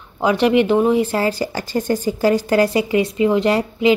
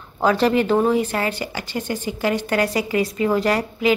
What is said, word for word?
और जब ये दोनों ही साइड से अच्छे से सिककर इस तरह से क्रिस्पी हो जाए, प्लेट